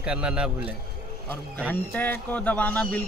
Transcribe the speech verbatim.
करना ना भूलें और घंटे को दबाना बिल्कुल